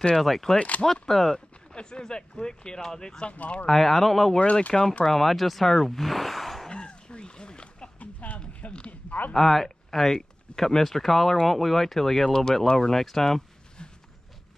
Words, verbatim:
Till I was like, click. What the? As soon as that click hit, I was, it sunk my heart. I, I don't know where they come from. I just heard. In this tree every fucking time they come in. Alright, hey, Mister Caller, won't we wait till they get a little bit lower next time?